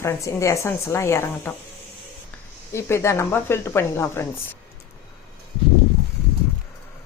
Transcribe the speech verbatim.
Friends. இந்த எசன்ஸ்லாம் இறங்கட்டும். இப்போ இதை நம்ம ஃபில்ட்ரு பண்ணிக்கலாம் ஃப்ரெண்ட்ஸ்.